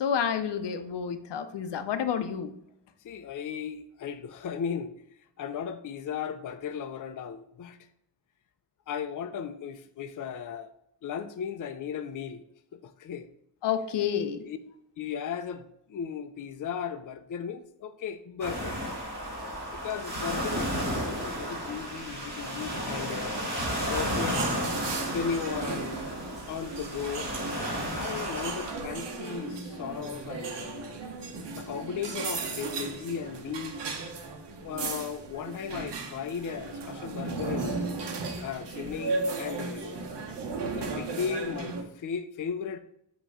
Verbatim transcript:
So I will get, go with uh, pizza. What about you? See, I, I, do- I mean, I'm not a pizza or burger lover and all, but I want a if if uh, lunch means I need a meal. Okay, Okay. if you ask a mm, pizza or burger means okay, burger because burger is very easy, easy to eat and uh, perfect when you are on the go. I love the crunchy sauce and the combination of veggie and meat. Uh, one time I tried a special burger in uh, Chennai and it became my fa- favorite